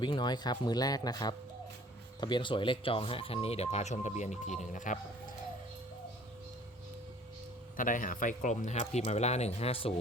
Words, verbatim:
วิ่งน้อยครับมือแรกนะครับทะเบียนสวยเลขจองฮะคันนี้เดี๋ยวพาชมทะเบียนอีกทีหนึ่งนะครับถ้าได้หาไฟกลมนะครับพีมาเวล่าหนึ่งห้าศูนย์